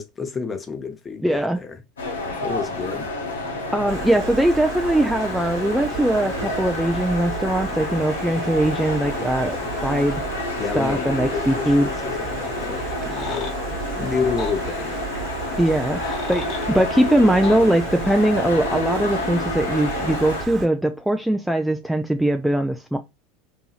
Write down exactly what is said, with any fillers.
let's think about some good food yeah. there. It was good. Um, yeah, so they definitely have, uh, we went to a couple of Asian restaurants, like, you know, if you're into Asian, like, uh, fried yeah, stuff and, like, seafoods. Beautiful thing. Yeah, but, but keep in mind, though, like, depending, a, a lot of the places that you, you go to, the, the portion sizes tend to be a bit on the small,